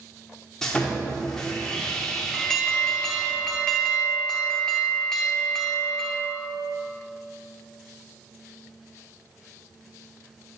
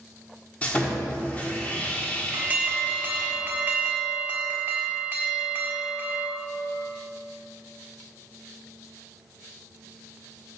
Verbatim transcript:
(no speech)